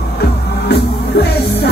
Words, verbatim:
Questa